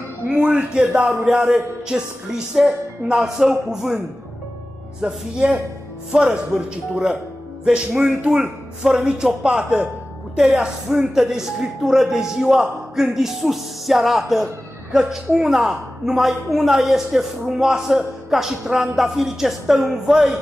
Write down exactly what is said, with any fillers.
multe daruri are ce scrise în al său cuvânt. Să fie fără zbârcitură, veșmântul fără nicio pată, puterea sfântă de Scriptură de ziua când Iisus se arată, căci una, numai una este frumoasă ca și trandafirii ce stă în văi,